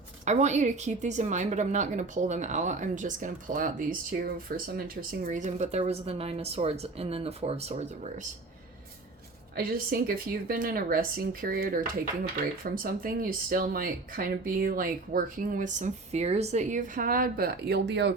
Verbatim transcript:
I want you to keep these in mind, but I'm not going to pull them out. I'm just going to pull out these two for some interesting reason. But there was the Nine of Swords and then the Four of Swords reverse. I just think if you've been in a resting period or taking a break from something, you still might kind of be like working with some fears that you've had, but you'll be